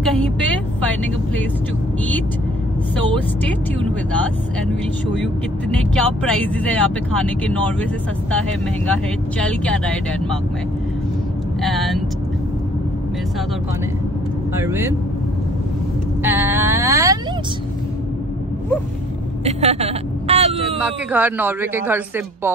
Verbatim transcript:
कहीं पे finding a place to eat, so stay tuned with us and we'll show you कितने क्या prices है यहाँ पे खाने के. नॉर्वे से सस्ता है, महंगा है, चल क्या रहा है डेनमार्क में. एंड मेरे साथ और कौन है? अरविंद एंड डेनमार्क के घर नॉर्वे के घर से